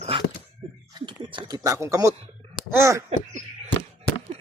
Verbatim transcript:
Ah, sakit na akong kamot. Ah.